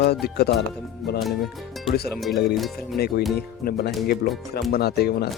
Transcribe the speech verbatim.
दिक्कत आ रहा था बनाने में, थोड़ी शर्म भी लग रही थी। फिर हमने कोई नहीं, हमने बनाएंगे ब्लॉग, फिर हम बनाते बनाते